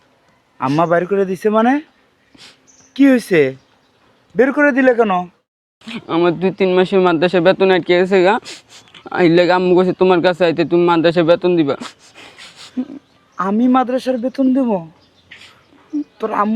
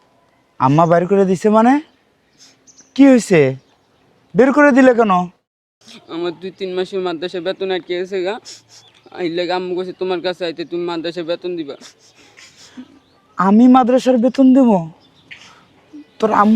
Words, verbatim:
আম্মা বাইর করে দিছে মানে কি হয়েছে? বের করে দিলে কেন? আমার দুই তিন মাসের মাদ্রাসা বেতন আটকে গেছে গা, আইলে আম্মু কইছে তোমার কাছে আইতে তুমি মাদ্রাসা বেতন দিবা। আমি মাদ্রাসার বেতন দেবো? তোর আম্মু